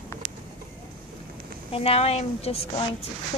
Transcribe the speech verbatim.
And now I'm just going to clean